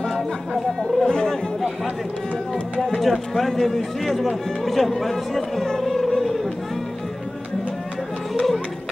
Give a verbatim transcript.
Bicara, pandai mesti ya, bicara, pandai mesti ya.